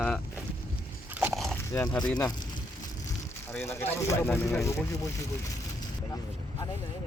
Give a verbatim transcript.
Uh, yan, harina. Harina kasi namin.